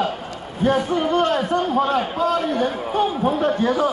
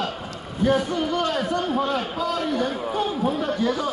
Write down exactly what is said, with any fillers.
也是热爱生活的巴黎人共同的节日。